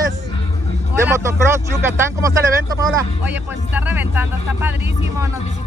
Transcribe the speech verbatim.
de motocross Yucatán. ¿Cómo está el evento, Paola? Oye, pues está reventando, está padrísimo. Nos visitó